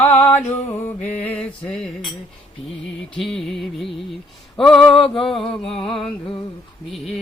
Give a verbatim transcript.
ভালোবেসে পৃথিবী ও গো বন্ধু।